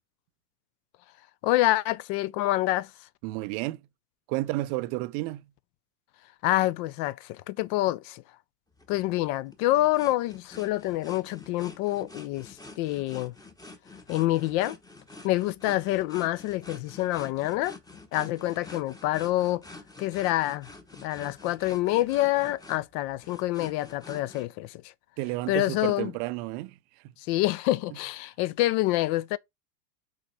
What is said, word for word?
Hola Axel, ¿cómo andas? Muy bien. Cuéntame sobre tu rutina. Ay, pues Axel, ¿qué te puedo decir? Pues mira, yo no suelo tener mucho tiempo, este, en mi día. Me gusta hacer más el ejercicio en la mañana. Haz de cuenta que me paro, ¿qué será? A las cuatro y media hasta las cinco y media trato de hacer ejercicio. Te levantas Pero súper eso, temprano, ¿eh? sí, es que me gusta.